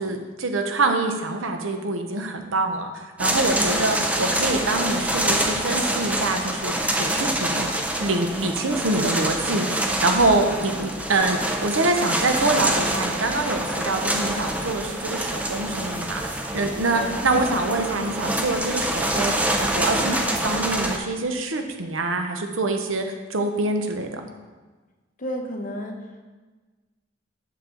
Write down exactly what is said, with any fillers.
这个创意想法这一步已经很棒了，然后我觉得我可以帮你试着去分析一下，就是理理理清楚你的逻辑，然后你呃，我现在想再多了解一下，你刚刚有提到就是你想做的是这个手工生意嘛？嗯，那那我想问一下，你想做的是什么方面呢？是一些饰品呀，还是做一些周边之类的？对，可能。